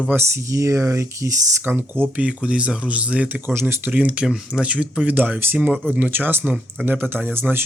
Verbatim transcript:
У вас є якісь скан-копії, кудись загрузити кожної сторінки? Значить, відповідаю всім одночасно. Одне питання. Значить,